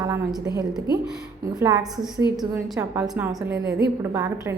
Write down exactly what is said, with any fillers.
చాలా మంచిది హెల్త్కి. ఇంకా ఫ్లాక్స్ సీడ్స్ గురించి చెప్పాల్సిన అవసరం లేదు, ఇప్పుడు బాగా ట్రెండ్